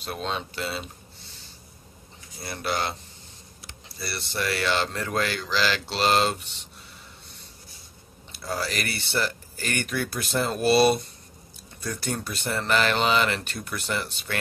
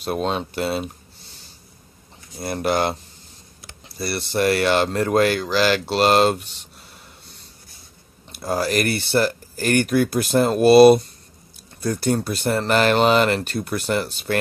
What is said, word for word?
the warmth in, and uh, they just say uh, midweight rag gloves, uh, eighty-three percent wool, fifteen percent nylon, and two percent span.